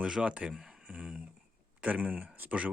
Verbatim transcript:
лежати. Термін споживання